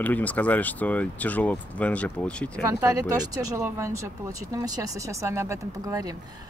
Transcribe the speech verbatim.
Людям сказали, что тяжело в ВНЖ получить. В Анталии как бы тоже это... тяжело в ВНЖ получить, но мы сейчас, сейчас с вами об этом поговорим.